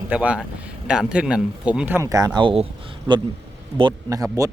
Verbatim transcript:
แต่ว่าด้านทึ่งนั้นผมทำการเอารถบดนะครับบด